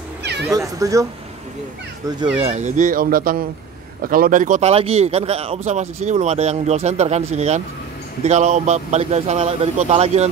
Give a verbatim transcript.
Setuju? Setuju ya. Jadi Om datang kalau dari kota lagi kan Om sama sini belum ada yang jual center kan di sini kan. Nanti kalau Om balik dari sana dari kota lagi nanti